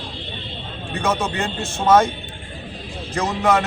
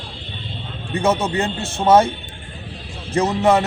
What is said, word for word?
বিগত বিএনপির সময় যে উন্নয়ন